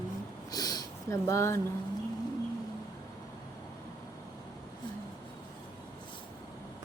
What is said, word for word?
labanan.